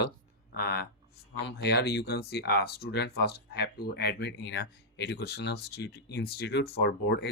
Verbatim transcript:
uh, from here you can see a student first have to admit in a educational institute for board